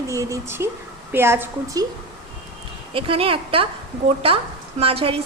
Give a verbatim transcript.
দিয়ে দিচ্ছি পেঁয়াজ কুচি। এখানে একটা গোটা মাঝারি